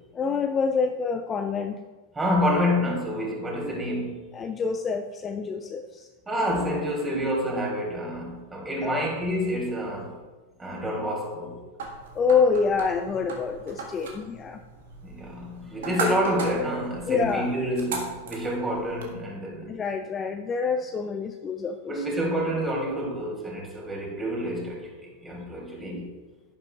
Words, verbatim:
Oh, it was like a convent. Ah, convent. No, so which, what is the name? Uh, Joseph, Saint Joseph's. Ah, Saint Joseph. We also have it. Uh, um, in my case, it's uh, uh, Don Bosco. Oh, yeah, I've heard about this chain. Yeah. Yeah, there's a lot of that. No? Saint Yeah, Peter's, Bishop Cotton, and then. right, right. There are so many schools, of But course. Bishop Cotton is only for girls, and it's a very privileged actually. You have to actually